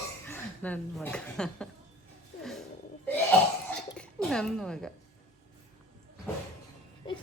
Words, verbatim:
ನನ್ನ ಮಗ ನನ್ನ ಮಗ